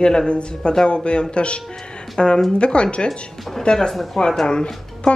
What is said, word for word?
wiele, więc wypadałoby ją też um, wykończyć. Teraz nakładam